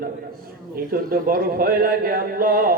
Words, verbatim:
এই চোদ্দ বড় ভয় লাগে আল্লাহ।